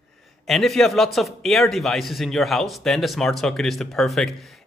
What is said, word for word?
And if you have lots of air devices in your house, then the smart socket is the perfect